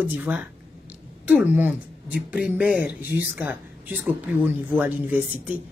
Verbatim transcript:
Côte d'Ivoire, tout le monde, du primaire jusqu'à jusqu'au plus haut niveau à l'université,